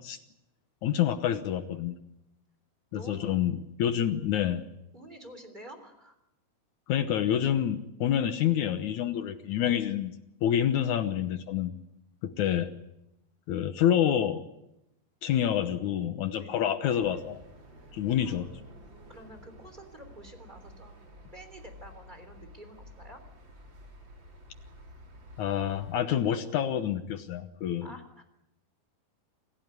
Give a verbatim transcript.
엄청 가까이서 봤거든요. 그래서 너무 좀 요즘, 네. 운이 좋으신데요? 그러니까 요즘 보면은 신기해요. 이 정도로 이렇게 유명해진, 보기 힘든 사람들인데 저는 그때 그 플로어층이어가지고 완전 네. 바로 앞에서 봐서 좀 운이 좋았죠. 그러면 그 콘서트를 보시고 나서 좀 팬이 됐다거나 이런 느낌은 없어요? 아, 아, 좀 멋있다고도 느꼈어요. 그, 아,